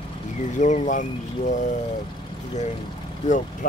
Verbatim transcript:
你就让这个这个要。